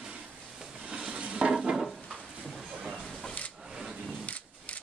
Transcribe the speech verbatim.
(no speech)